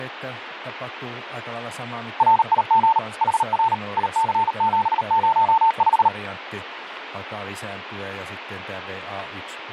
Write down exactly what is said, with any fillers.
että tapahtuu aika lailla samaa, mitä on tapahtunut Tanskassa ja Norjassa, eli tämä nyt tämä B A kaksi variantti alkaa lisääntyä ja sitten tämä B A yksi